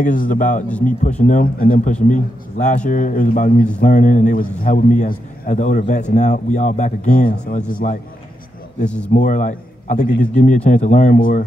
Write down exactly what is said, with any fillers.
Niggas is about just me pushing them and them pushing me. Last year, it was about me just learning, and they was just helping me as, as the older vets, and now we all back again. So it's just like, this is more like, I think it just gives me a chance to learn more.